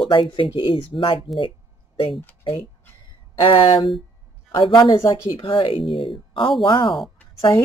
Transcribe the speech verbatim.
what they think it is, magnet thing. Okay? Um, I run as I keep hurting you. Oh wow. So